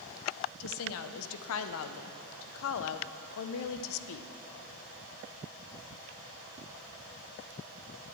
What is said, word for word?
To sing out is to cry loudly, to call out, or merely to speak.